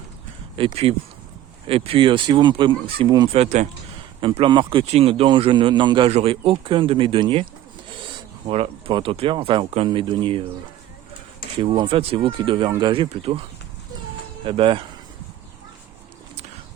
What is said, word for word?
Et puis, et puis euh, si vous me, si vous me faites un, un plan marketing dont je ne, n'engagerai aucun de mes deniers, voilà, pour être clair, enfin aucun de mes deniers euh, chez vous en fait, c'est vous qui devez engager plutôt, eh ben,